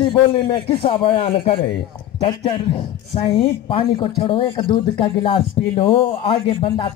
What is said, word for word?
बोली में किस्सा बयान करे। चचर सही पानी को छोड़ो, एक दूध का गिलास पी लो, आगे बंदा